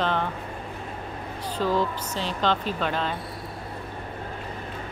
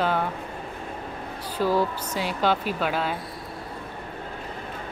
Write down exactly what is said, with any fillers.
Shops हैं, काफ़ी बड़ा है।